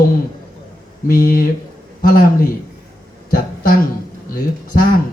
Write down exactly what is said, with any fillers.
องค์มีพระราชดำริจัดตั้งหรือสร้าง